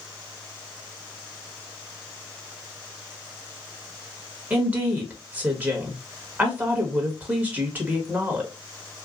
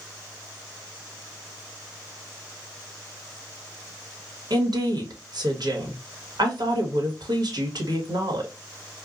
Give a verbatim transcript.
"Indeed," said Jane, "I thought it would have pleased you to be acknowledged.